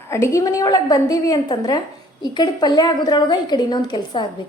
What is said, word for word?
ಅಡುಗೆ ಮನೆಯೊಳಗೆ ಬಂದೀವಿ ಅಂತಂದ್ರೆ ಈ ಕಡೆ ಪಲ್ಯ ಆಗೋದ್ರೊಳಗೆ ಈ ಕಡೆ ಇನ್ನೊಂದು ಕೆಲಸ ಆಗಬೇಕು.